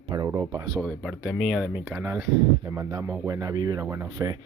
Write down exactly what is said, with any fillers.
para Europa. So, de parte mía, de mi canal, le mandamos buena vibra, buena fe